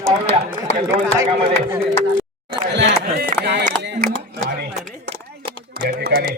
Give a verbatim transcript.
पाहूया दोन संघामध्ये आणि या ठिकाणी